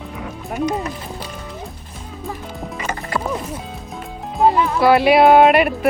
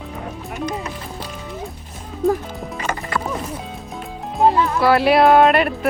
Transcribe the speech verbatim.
കൊലയോടെ എടുത്ത്